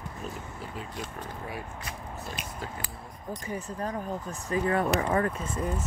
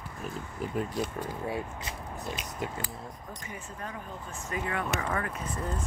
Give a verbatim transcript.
There's a, the Big Dipper, right? It's like sticking out. Okay, so that'll help us figure out where Arcticus is.